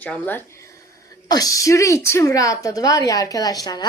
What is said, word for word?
camlar. Aşırı içim rahatladı var ya arkadaşlar.